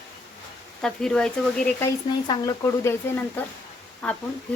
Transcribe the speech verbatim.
आता फिरवायचं वगैरे काहीच नाही, चांगलं कडू द्यायचं, नंतर आपण फिर